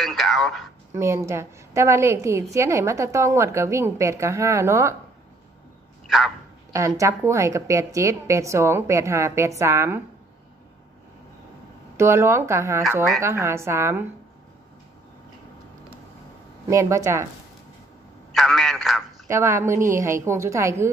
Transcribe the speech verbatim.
ซึ่งก็เอาเมนจ้ะแต่ว่าเลขที่เสียนให้มาตะต้องงวดกับวิ่งแปดกับห้าเนาะครับอ่านจับคู่ให้กับแปดเจ็ดแปดสองแปดห้าแปดสามตัวร้องกับหาสองกับหาสามแมนบ่จ้ะครับแมนครับแต่ว่ามือนี่ให้โค้งสุดท้ายคือ